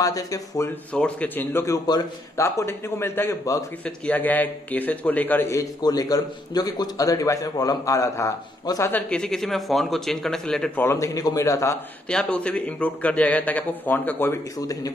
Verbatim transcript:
आते हैं इसके फुल सोर्स के चैनलों के ऊपर, तो आपको देखने को मिलता है कि बग फिक्स किया गया है केसेस को लेकर, एज को लेकर, जो कि कुछ अदर डिवाइस में प्रॉब्लम आ रहा था, और साथ साथ किसी किसी में फोन को चेंज करने से रिलेटेड प्रॉब्लम देखने को मिल रहा था, तो यहाँ पे उसे भी इंप्रूव कर दिया गया ताकि आपको फोन का कोई भी इशू देखने